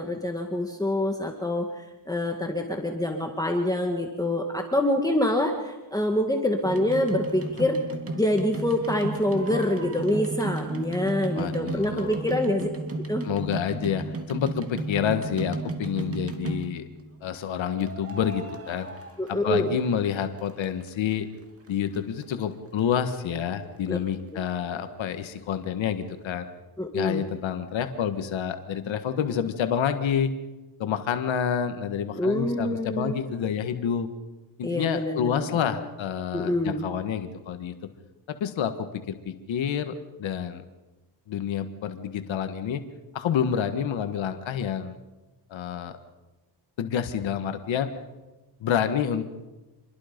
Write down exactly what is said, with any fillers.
rencana khusus atau, eee, target-target jangka panjang gitu, atau mungkin malah, eee, mungkin ke depannya berpikir jadi full time vlogger gitu, misalnya gitu. Waduh, Pernah kepikiran nggak sih itu? semoga aja ya. Sempet kepikiran sih aku pengen jadi, eee, seorang YouTuber gitu kan. Apalagi Mhm, melihat potensi di YouTube itu cukup luas ya, dinamika apa ya, isi kontennya gitu kan. Nggak hanya mhm. tentang travel, bisa dari travel tuh bisa bercabang lagi ke makanan, nah dari makanan bisa bercabang lagi Mmm, ke gaya hidup. iya Intinya bener, luaslah, eee, mhm, jangkauannya gitu kalau di YouTube. Tapi setelah aku pikir-pikir dan dunia perdigitalan ini, aku belum berani mengambil langkah yang, eee, tegas sih dalam artian berani